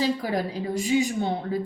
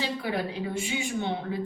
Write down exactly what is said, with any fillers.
telle colonne et le jugement, le